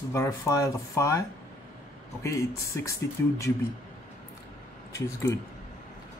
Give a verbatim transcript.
verify the file. Okay, it's sixty-two G B, which is good.